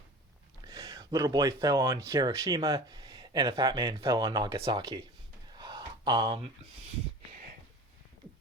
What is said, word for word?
Little boy fell on Hiroshima, and the fat man fell on Nagasaki. Um,